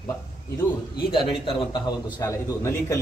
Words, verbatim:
ಇದು ಈಗ ನಡೀತಾ ಇರುವಂತಹ ಒಂದು ಶಾಲೆ ಇದು ನಲಿಕಲಿ